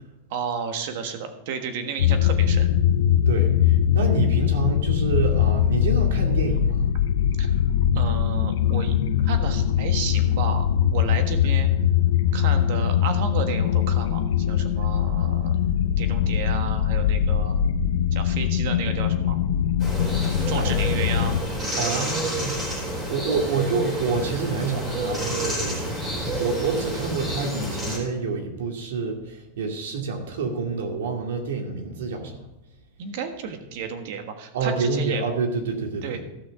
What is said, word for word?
哦，是的，是的，对对对，那个印象特别深。对，那你平常就是啊、你经常看电影吗？嗯，我看的还行吧。我来这边看的阿汤哥电影我都看了，像什么《碟中谍》啊，还有那个讲飞机的那个叫什么《壮志凌云》啊。哦，我我我我我其实蛮少看的，我我只看过他以前的有一部是也是讲特工的，我忘了那个电影的名字叫什么。应该就是《碟中谍》吧。他哦，《碟之前也中谍》啊，对对对对对对。对